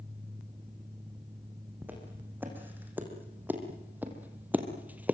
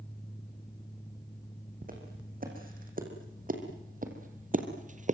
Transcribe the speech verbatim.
(no speech)